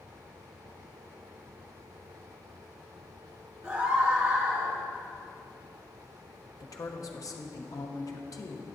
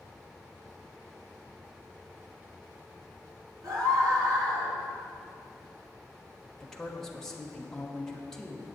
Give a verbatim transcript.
The turtles were sleeping all winter too,